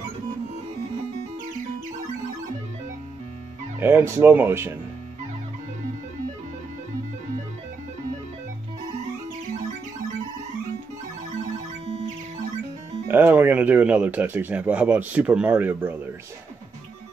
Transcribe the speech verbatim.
And slow motion. And we're going to do another test example. How about Super Mario Brothers?